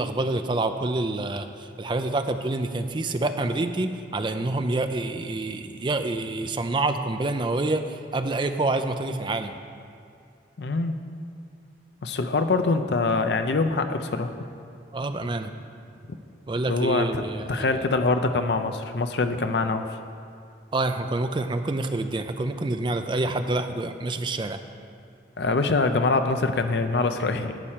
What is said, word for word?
الاخبار اللي طالعه وكل ال- الحاجات اللي طالعه بتقول ان كان في سباق امريكي على انهم ي- ي- ي- يصنعوا القنبله النوويه قبل اي قوه عظمى تاني في العالم. مم. بس الحوار برضو انت يعني ليهم حق بصراحة. اه بامانه. بقول اللي لك هو انت ايه. تخيل كده الحوار ده كان مع مصر مصر اللي كان معانا نووي. اه احنا كنا ممكن احنا ممكن نخرب الدنيا، احنا كنا ممكن نرمي على اي حد رايح ماشي في الشارع. يا باشا جمال عبد الناصر كان هيرمي على إسرائيل.